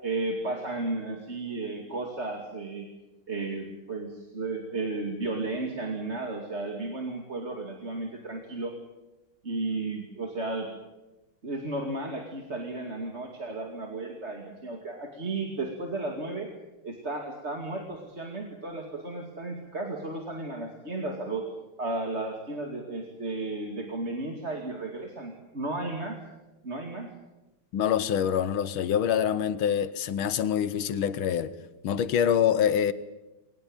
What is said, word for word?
eh, pasan así eh, cosas, eh, eh, pues eh, eh, violencia ni nada. O sea, vivo en un pueblo relativamente tranquilo y, o sea, es normal aquí salir en la noche a dar una vuelta y así. Okay. Aquí, después de las nueve, está, está muerto socialmente. Todas las personas están en su casa, solo salen a las tiendas, a, lo, a las tiendas de, este, de conveniencia y regresan. No hay más, no hay más. No lo sé, bro, no lo sé. Yo verdaderamente se me hace muy difícil de creer. No te quiero eh, eh,